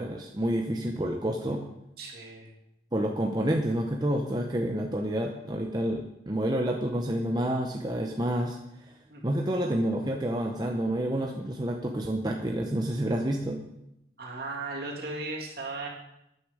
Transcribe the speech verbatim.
es muy difícil por el costo, Sí. por los componentes, más que todo. Sabes que en la actualidad, ahorita el modelo de laptop va saliendo más y cada vez más. Más que todo la tecnología que va avanzando, ¿no? Hay algunos incluso laptops que son táctiles, no sé si habrás visto. Ah, el otro día estaba